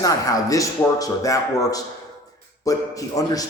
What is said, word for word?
not how this works or that works, but he understood